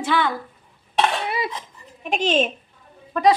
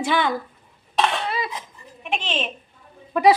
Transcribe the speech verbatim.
ঝাল এটা কি ওটা